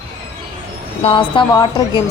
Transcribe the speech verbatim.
లాస్ட்டாக water games